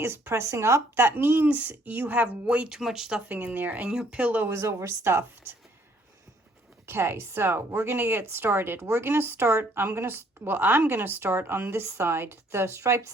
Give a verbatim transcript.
is pressing up, that means you have way too much stuffing in there and your pillow is overstuffed. Okay, so we're going to get started. We're going to start, I'm going to, well, I'm going to start on this side, the striped